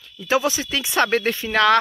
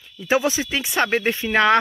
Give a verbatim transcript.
Então você tem que saber definir a